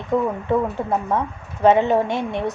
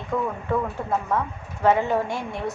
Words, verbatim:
మీకు ఉంటూ ఉంటుందమ్మా. త్వరలోనే న్యూస్